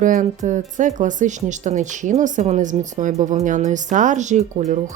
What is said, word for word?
Бренд – це класичні штани чиноси, вони з міцної бавовняної саржі, кольору